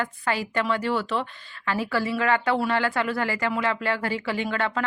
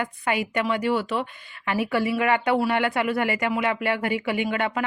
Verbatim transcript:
साहित्यामध्ये होतो आणि कलिंगड आता उन्हाळा चालू झाले त्यामुळे आपल्या घरी कलिंगड आपण